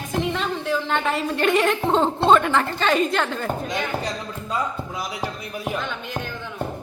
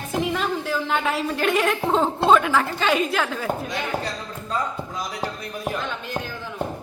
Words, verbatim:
ਨਹੀਂ ਨਾ ਹੁੰਦੇ ਉਹਨਾਂ ਟਾਈਮ ਜਿਹੜੇ ਕੋਟ ਨੱਕ ਖਾਈ ਜਾਂਦੇ ਵਿੱਚ ਮੈਂ ਕਹਿੰਦਾ ਬਠਿੰਡਾ ਬਣਾ ਦੇ ਚਟਨੀ ਵਧੀਆ ਮੇਰੇ ਉਹਦਾ